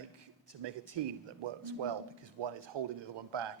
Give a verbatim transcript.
to make a team that works well, because one is holding the other one back.